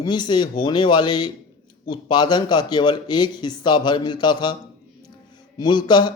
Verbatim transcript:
भूमि से होने वाले उत्पादन का केवल एक हिस्सा भर मिलता था। मूलतः